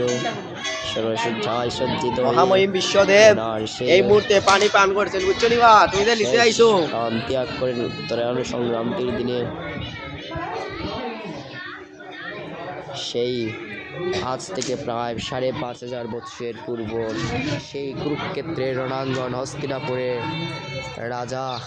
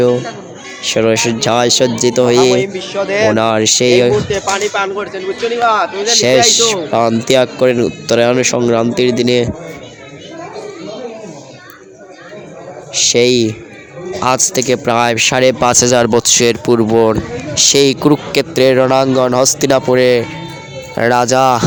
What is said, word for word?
ঝড় সজ্জিত হয়ে ওনার সেই পানি পান করছেন শেষ প্রাণ ত্যাগ করেন উত্তরায়ণ সংক্রান্তির দিনে। সেই আজ থেকে প্রায় সাড়ে পাঁচ হাজার বৎসরের পূর্বর সেই কুরুক্ষেত্রের রণাঙ্গন হস্তিনাপুরে রাজা